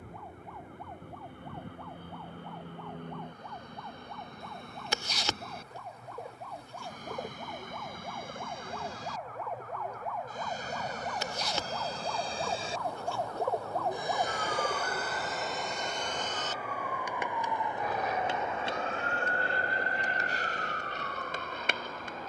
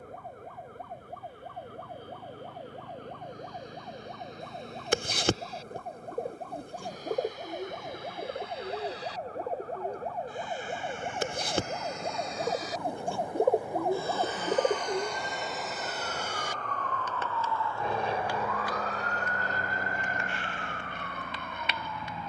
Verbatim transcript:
(no speech)